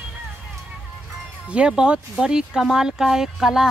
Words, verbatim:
ये बहुत बड़ी कमाल का एक कला